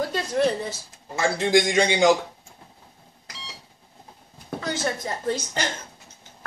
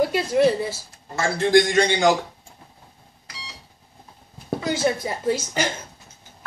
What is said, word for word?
What gets rid of this? I'm too busy drinking milk. Research that, please.